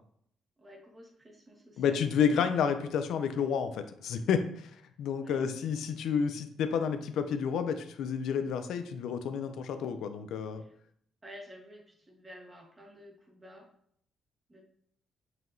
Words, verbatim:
Ouais, grosse pression Bah, tu sociale. devais grind la réputation avec le roi, en fait. C'est donc heu, si si tu si tu étais pas dans les petits papiers du roi, bah, tu te faisais virer de Versailles et tu devais retourner dans ton château, quoi, donc heu Ouais, j'avoue et puis tu devais avoir plein de coups bas, mais